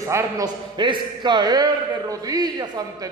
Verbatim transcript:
es caer de rodillas ante